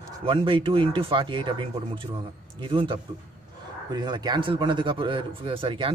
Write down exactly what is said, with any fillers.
One by two into forty eight அப்படின்னு போட்டு முடிச்சிருவாங்க. இதுவும் தப்பு. புரியுதுங்களா? கேன்சல் பண்ணதுக்கு அப்புறம் சாரி கேன்சல்